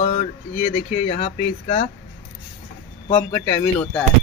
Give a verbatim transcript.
और ये देखिए यहाँ पे इसका पंप का टाइमिंग होता है।